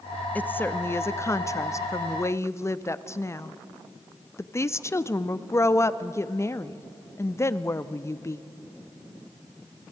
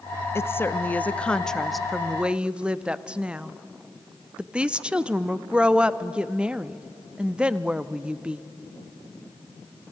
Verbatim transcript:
It certainly is a contrast from the way you've lived up to now. But these children will grow up and get married, and then where will you be?